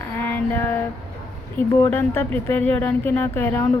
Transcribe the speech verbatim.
and ఈ board అంతా prepare చేయడానికి నాకు అరౌండ్